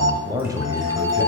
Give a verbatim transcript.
largely